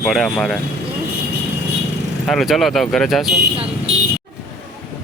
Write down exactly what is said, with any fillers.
પડે અમારે. સારું ચલો તો ઘરે જાશું.